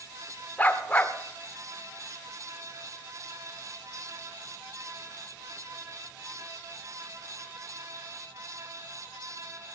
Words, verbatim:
(no speech)